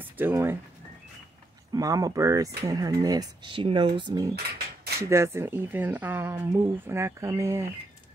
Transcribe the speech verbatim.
doing. Mama bird's in her nest. She knows me. She doesn't even um, move when I come in.